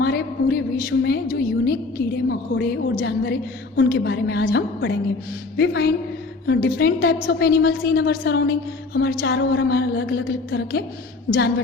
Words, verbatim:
हमारे पूरे विश्व में जो यूनिक कीड़े मकोड़े और जानवर हैं उनके बारे में आज हम पढ़ेंगे। We find different types of animals in our surrounding. हमारे चारों ओर हमारे अलग अलग तरह के जानवर